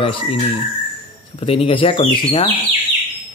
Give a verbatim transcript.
Guys, ini seperti ini guys ya kondisinya.